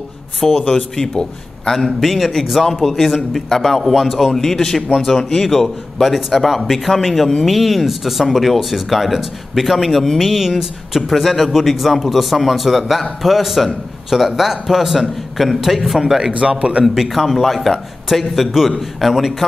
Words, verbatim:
for those people. And being an example isn't about one's own leadership, one's own ego, but it's about becoming a means to somebody else's guidance, becoming a means to present a good example to someone, so that that person, so that that person can take from that example and become like that, take the good. And when it comes